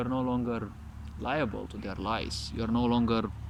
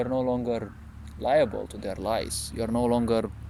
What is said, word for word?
You're no longer liable to their lies. You're no longer